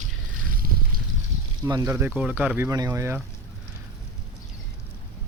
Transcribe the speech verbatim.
ਮੰਦਿਰ ਦੇ ਕੋਲ ਘਰ ਵੀ ਬਣੇ ਹੋਏ ਆ।